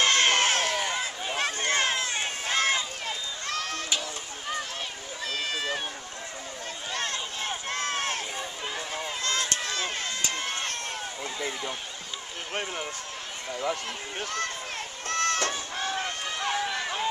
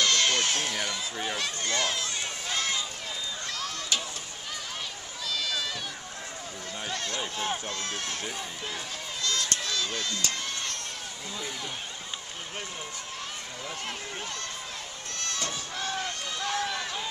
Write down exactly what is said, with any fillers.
Waving at us. Uh, Russian.